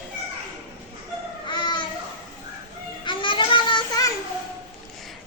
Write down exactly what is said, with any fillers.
আর আপনারা ভালো আছেন?